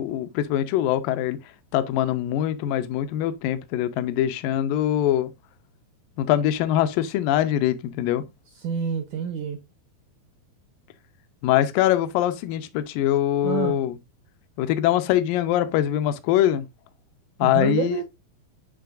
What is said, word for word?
o- principalmente o LoL, cara, ele tá tomando muito, mas muito meu tempo, entendeu? Tá me deixando, não tá me deixando raciocinar direito, entendeu? Sim, entendi. Mas, cara, eu vou falar o seguinte pra ti, Ah, eu, eu vou ter que dar uma saidinha agora pra resolver umas coisas. aham, Aí beleza.